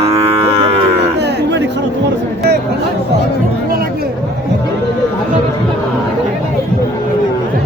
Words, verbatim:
তোমার